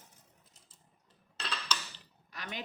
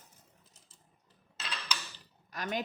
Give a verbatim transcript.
Amer